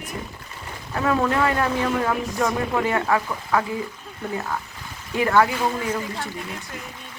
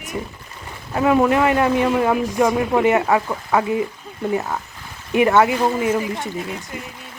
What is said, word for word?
লাগছে। আমার মনে হয় না আমি আমার আমি জন্মের পরে আর আগে মানে এর আগে কখনো এরকম বৃষ্টি দেখেছি।